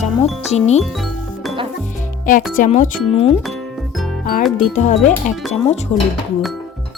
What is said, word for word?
চামচ চিনি, এক চামচ নুন আর দিতে হবে এক চামচ হলুদ গুঁড়ো।